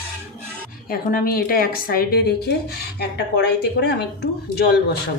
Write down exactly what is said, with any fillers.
এখন আমি এটা এক সাইডে রেখে একটা কড়াইতে করে আমি একটু জল বসাবো।